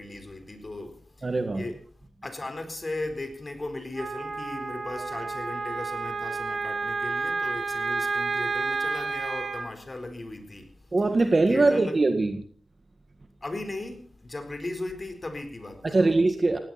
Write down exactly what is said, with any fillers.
Release हुई थी, तो अरे वाह, ये अचानक से देखने को मिली ये फिल्म कि मेरे पास चार छः घंटे का समय था समय काटने के लिए, तो एक सिंगल स्क्रीन थिएटर में चला गया और तमाशा लगी हुई थी। वो आपने पहली बार थिएटर में देखी अभी? अभी नहीं, जब रिलीज हुई थी तभी की बात। अच्छा, रिलीज के